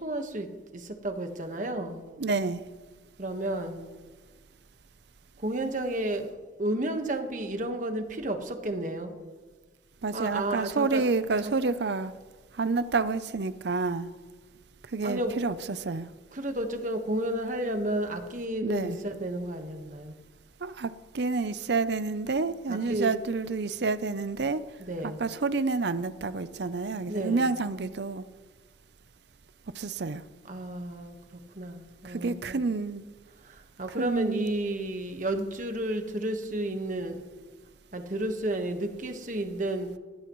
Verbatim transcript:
소통할 수 있, 있었다고 했잖아요. 네. 그러면 공연장에 음향 장비 이런 거는 필요 없었겠네요. 맞아요. 아, 아까 아, 소리가 소리가 안 났다고 했으니까 그게 아니요, 필요 없었어요. 그래도 어쨌든 공연을 하려면 악기는 네. 있어야 되는 거 아니었나요? 악기는 있어야 되는데 연주자들도 악기... 있어야 되는데 네. 아까 소리는 안 났다고 했잖아요. 그래서 네. 음향 장비도 없었어요. 아 그렇구나. 그게 음. 큰. 아 큰... 그러면 이 연주를 들을 수 있는, 아 들을 수 아니 느낄 수 있는